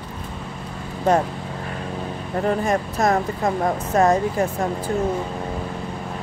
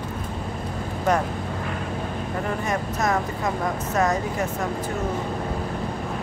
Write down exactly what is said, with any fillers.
but I don't have time to come outside because I'm too